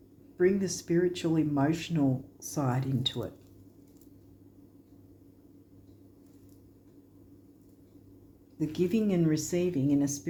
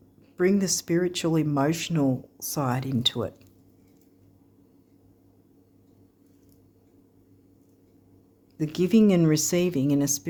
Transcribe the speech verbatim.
Bring the spiritual, emotional side into it. The giving and receiving in a spiritual